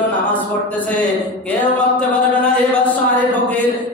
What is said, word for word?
নামাজ পড়তেছে, কেউ ভাবতে পারবে না এই বাদশাহ ফকির